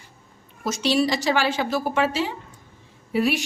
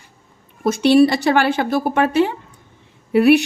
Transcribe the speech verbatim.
कुछ तीन अक्षर वाले शब्दों को पढ़ते हैं। ऋषि